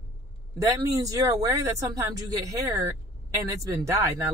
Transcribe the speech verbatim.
that means you're aware that sometimes you get hair and it's been dyed. Now,